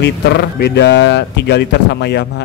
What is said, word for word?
liter, beda tiga liter sama Yamaha.